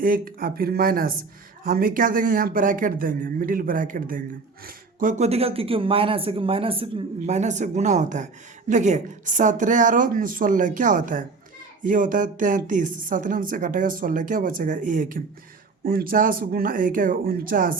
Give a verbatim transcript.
एक और फिर माइनस, हम क्या देंगे यहाँ ब्रैकेट देंगे, मिडिल ब्रैकेट देंगे। कोई कोई दिक्कत, क्योंकि माइनस है कि माइनस से माइनस से गुना होता है। देखिए सत्रह और सोलह क्या होता है, ये होता है तैंतीस, सत्रह से कटेगा सोलह क्या बचेगा एक, उनचास गुना एक है उनचास,